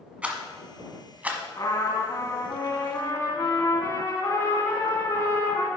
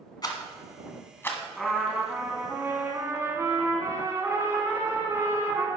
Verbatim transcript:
(no speech)